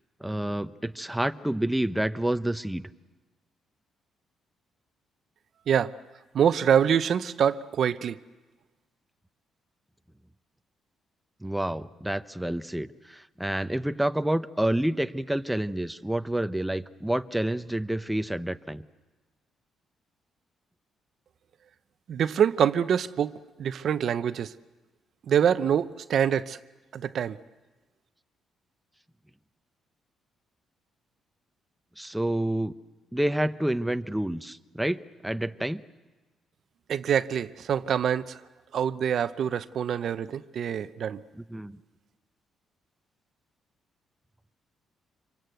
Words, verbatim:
Uh, it's hard to believe that was the seed. Yeah, most revolutions start quietly. Wow, that's well said. And if we talk about early technical challenges, what were they? Like, what challenge did they face at that time? Different computers spoke different languages. There were no standards at the time. So they had to invent rules, right? At that time? Exactly. Some commands out they have to respond and everything they done. Mhm.